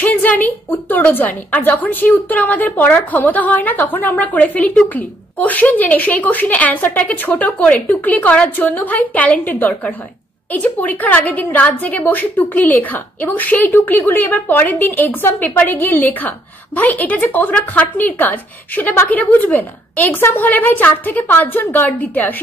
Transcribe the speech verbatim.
জানি, উত্তরও জানি, আর যখন সেই উত্তর আমাদের পড়ার ক্ষমতা হয় না তখন আমরা করে ফেলি টুকলি। কোশ্চেন জেনে সেই কোশ্চেনে অ্যান্সারটাকে ছোট করে টুকলি করার জন্য ভাই ট্যালেন্টের দরকার হয়। এই যে পরীক্ষার আগের দিন রাত জেগে বসে টুকলি লেখা এবং সেই টুকলিগুলো এবার পরের দিন এক্সাম পেপারে গিয়ে লেখা, ভাই এটা যে কতটা খাটনির কাজ সেটা বাকিরা বুঝবে না। এক্সাম হলে ভাই চার থেকে পাঁচজন গার্ড দিতে আসে।